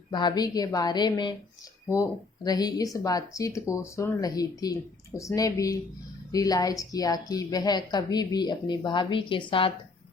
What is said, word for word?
भाभी के बारे में हो रही इस बातचीत को सुन रही थी। उसने भी रियलाइज़ किया कि वह कभी भी अपनी भाभी के साथ